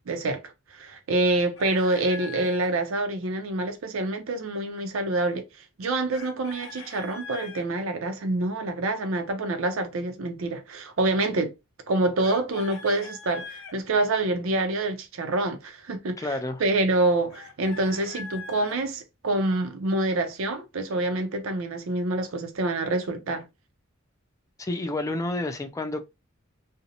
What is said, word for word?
de cerca. Eh, pero el, el- la grasa de origen animal especialmente es muy, muy saludable. Yo antes no comía chicharrón por el tema de la grasa. No, la grasa me va a taponar las arterias. Mentira. Obviamente, como todo, tú no puedes estar, no es que vas a vivir diario del chicharrón. Claro. Pero entonces si tú comes con moderación, pues obviamente también así mismo las cosas te van a resultar. Sí, igual uno de vez en cuando